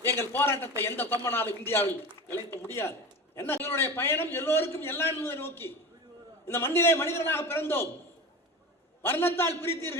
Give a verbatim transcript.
எங்கள் போராட்டத்தை எந்த கொம்பனாலும் இந்தியாவில் நிலைத்த முடியாது. என்ன எங்களுடைய பயணம் எல்லோருக்கும் எல்லாம் என்பதை நோக்கி. இந்த மண்ணிலே மனிதர்களாக பிறந்தோம். வர்ணத்தால் பிரித்தீர்கள்.